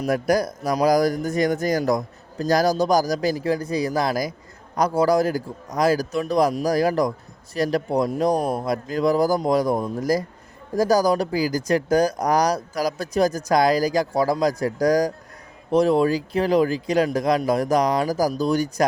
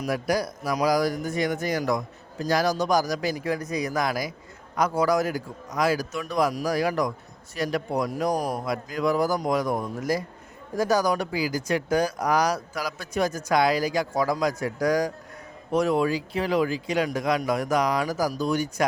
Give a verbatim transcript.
എന്നിട്ട് നമ്മൾ അതെന്ത് ചെയ്യുന്ന ചെയ്യുന്നുണ്ടോ, ഇപ്പം ഞാനൊന്ന് പറഞ്ഞപ്പോൾ എനിക്ക് വേണ്ടി ചെയ്യുന്നതാണേ. ആ കുട അവരെടുക്കും, ആ എടുത്തുകൊണ്ട് വന്ന് കണ്ടോ, പക്ഷേ എൻ്റെ പൊന്നോ അഗ്നി പർവ്വതം പോലെ തോന്നുന്നില്ലേ. എന്നിട്ട് അതുകൊണ്ട് പിടിച്ചിട്ട് ആ തിളപ്പിച്ച് വെച്ച ചായയിലേക്ക് ആ കുടം വെച്ചിട്ട് ഒരു ഒഴിക്കൽ ഒഴിക്കലുണ്ട് കണ്ടോ. ഇതാണ് തന്തൂരി ചായ.